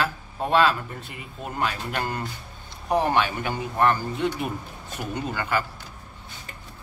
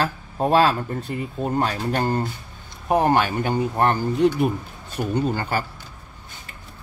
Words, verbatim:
นะเพราะว่ามันเป็นซิลิโคนใหม่มันยังท่อใหม่มันยังมีความยืดหยุ่นสูงอยู่นะครับ